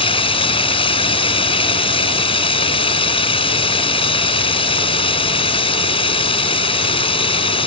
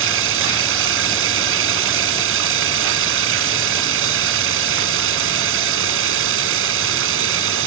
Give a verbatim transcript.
(no speech)